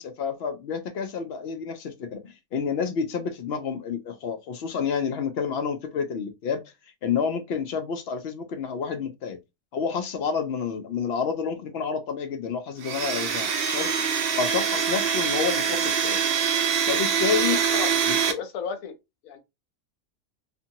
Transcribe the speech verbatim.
ف فبيتكاسل بقى، هي دي نفس الفكرة، إن الناس بيتثبت في دماغهم ال خ خصوصًا يعني اللي إحنا بنتكلم عنهم فكرة الاكتئاب، إن هو ممكن شاف بوست على فيسبوك إن واحد مكتئب، هو حس بعرض من ال من الأعراض اللي ممكن يكون عرض طبيعي جدًا، اللي هو حاسس بملل أو زهق، فشخّص نفسه إن هو مصاب باكتئاب، فبالتالي آه، بس دلوقتي يعني